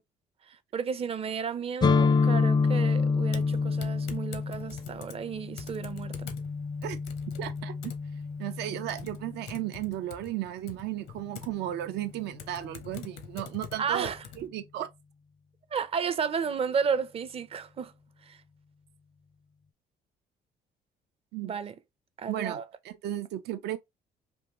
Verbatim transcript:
Porque si no me diera miedo, creo que hubiera hecho cosas muy locas hasta ahora y estuviera muerta. No sé, yo, o sea, yo pensé en, en dolor y una vez imaginé como, como dolor sentimental o algo así, no, no tanto ah. dolor físico. Ah, yo estaba pensando en dolor físico. Vale. Bueno, entonces, ¿tú qué pre